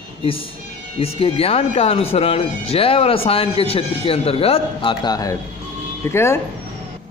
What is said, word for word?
इस इसके ज्ञान का अनुसरण जैव रसायन के क्षेत्र के अंतर्गत आता है। ठीक है।